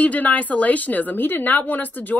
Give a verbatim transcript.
believed in isolationism. He did not want us to join